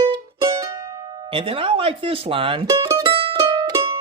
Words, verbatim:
And then I like this line.